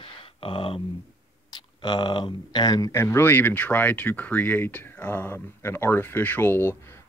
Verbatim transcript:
um, um, and and really even try to create um, an artificial